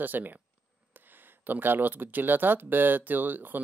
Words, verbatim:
ተሰሚዑ ቶም ካልኦት ጉጅለታት በቲ